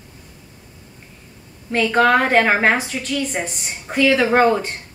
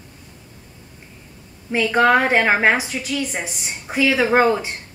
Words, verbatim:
May God and our Master Jesus clear the road